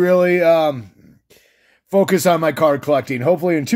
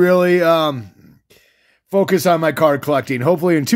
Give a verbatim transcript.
really um, focus on my card collecting. Hopefully in two